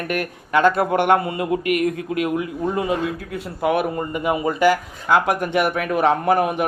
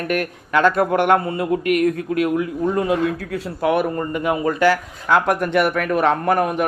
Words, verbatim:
நடக்க போகிறதெல்லாம் முன்னுக்கூட்டி யூகிக்கூடிய உள் உள்ளுணர்வு இன்ட்யூஷன் பவர் உங்கள்கிட்ட உங்கள்கிட்ட நாற்பத்தஞ்சாவது பாயிண்ட் ஒரு அம்மனை வந்து